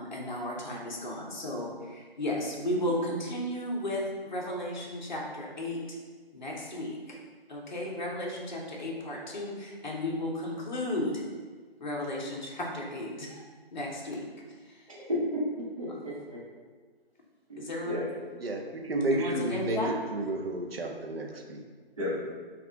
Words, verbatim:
and now our time is gone. So yes, we will continue with Revelation chapter eight next week. Okay, Revelation chapter eight part two, and we will conclude Revelation chapter eight next week. Is there? Yeah, yeah, we can make sure we make it through the whole chapter next week. Yeah.